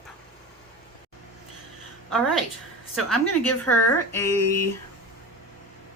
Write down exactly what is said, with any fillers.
All right, so I'm going to give her a